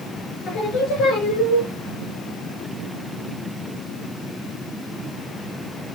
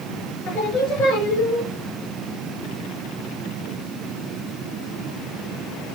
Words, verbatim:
Patalikin sa kanan.